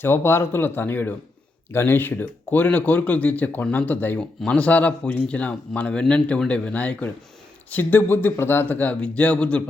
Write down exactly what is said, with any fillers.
శివపార్వతుల తనయుడు గణేశుడు, కోరిన కోరికలు తీర్చే కొండంత దైవం, మనసారా పూజించిన మన వెన్నంటి ఉండే వినాయకుడు, సిద్ధిబుద్ధి ప్రదాతగా విద్యాబుద్ధి